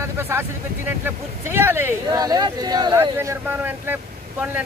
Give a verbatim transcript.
శాశ్వత పెంచినట్లే పూర్తి చేయాలి. రాజధాని నిర్మాణం వెంటనే పనులు